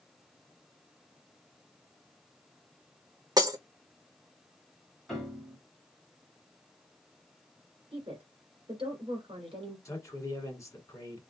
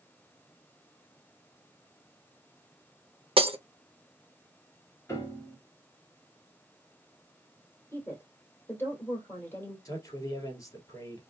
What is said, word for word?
Keep it, but don't work on it anymore. Touch were the events that prayed.